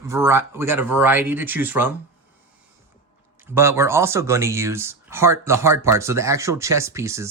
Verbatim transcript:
vari we got a variety to choose from. But we're also going to use hard, the hard part, so the actual chess pieces.